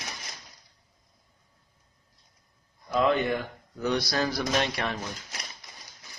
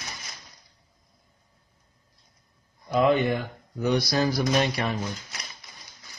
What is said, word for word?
Oh yeah, the sins of mankind would.